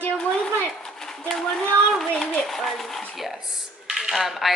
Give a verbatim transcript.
There was my, there was an orange one. Yes. Um, I